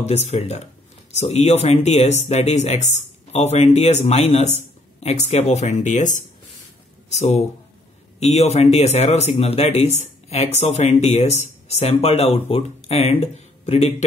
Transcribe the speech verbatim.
of this filter. So E of N T S, that is X of N T S minus X cap of N T S. So E of N T S error signal, that is X of N T S sampled output and predicted